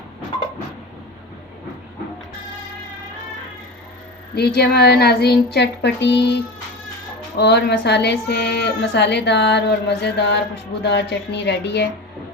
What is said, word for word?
लीजिए हमारे नाज़रीन, चटपटी और मसाले से मसालेदार और मज़ेदार खुशबूदार चटनी रेडी है।